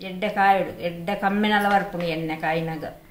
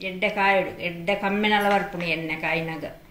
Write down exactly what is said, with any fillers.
ಎಡ್ಡೆ ಕಾಯಿಡು ಎಡ್ಡೆ ಕಮ್ಮಿ ನಲವರ್ಪುಣಿ ಎಣ್ಣೆ ಕಾಯಿನಾಗ